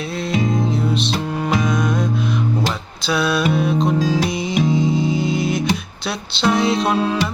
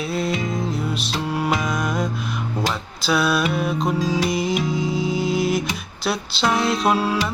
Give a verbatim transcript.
อยู่เสมอว่าเธอคนนี้จะใช่คนนั้น